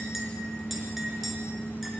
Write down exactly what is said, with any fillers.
(no speech)